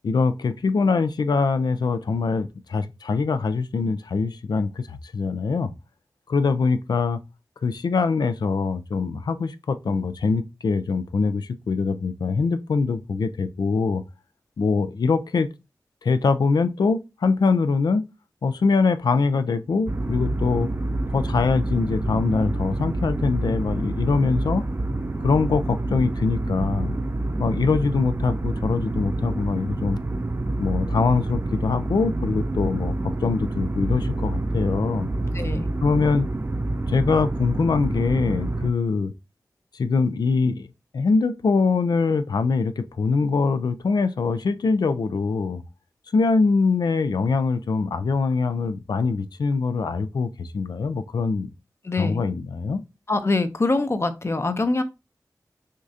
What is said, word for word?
이렇게 피곤한 시간에서 정말 자 자기가 가질 수 있는 자유 시간 그 자체잖아요. 그러다 보니까 그 시간에서 좀 하고 싶었던 거 재밌게 좀 보내고 싶고 이러다 보니까 핸드폰도 보게 되고 뭐 이렇게 되다 보면 또 한편으로는 어 수면에 방해가 되고 그리고 또 '더 자야지 인제 다음날 더 상쾌할 텐데.' 막 이 이러면서 그런 거 걱정이 드니까 막 이러지도 못하고 저러지도 못하고 막 이게 좀 뭐 당황스럽기도 하고 그리고 또 뭐 걱정도 들고 이러실 것 같아요. 네. 그러면 제가 궁금한 게 그 지금 이 핸드폰을 밤에 이렇게 보는 거를 통해서 실질적으로 수면에 영향을 좀 악영향을 많이 미치는 거를 알고 계신가요? 뭐 그런 네. 경우가 있나요? 아 네. 그런 것 같아요. 악영향